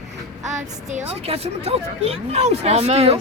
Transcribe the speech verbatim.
Uh, steal. She got some adults. He knows how to steal.